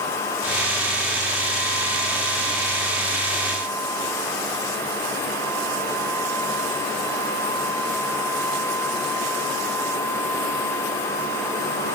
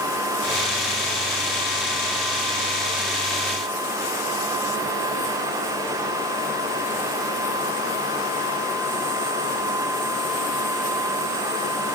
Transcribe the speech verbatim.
(no speech)